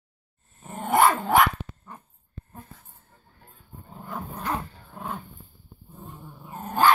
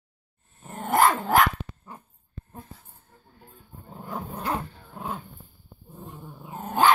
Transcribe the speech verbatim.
(no speech)